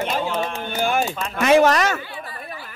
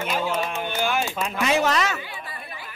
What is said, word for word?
Hay quá.